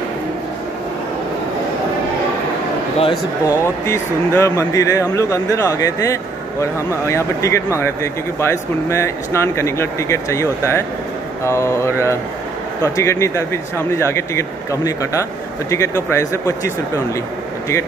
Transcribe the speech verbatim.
Guys बहुत ही सुंदर मंदिर है। हम लोग अंदर आ गए थे और हम यहाँ पर टिकट मांग रहे थे क्योंकि बाईस कुंड में स्नान करने के लिए टिकट चाहिए होता है, और तो टिकट नहीं था। फिर सामने जाके टिकट हमने कटा तो टिकट का प्राइस है पच्चीस रुपये ओनली। टिकट